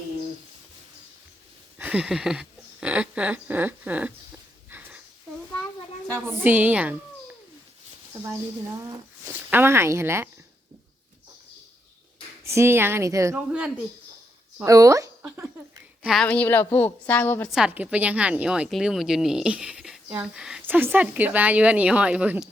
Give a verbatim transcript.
สีอย่างสบายดีพี่น้องเอามาให้เห็นแล้วสีอย่างอันนี้เธอลงเพื่อนดิโอ้ยถ้ามาฮิบเราพูกทราบว่าสัตว์คือไปยังหันอีหอยกลืมมาอยู่นี่ยังสัตว์คือมาอยู่อันนี้หอยเพิ่น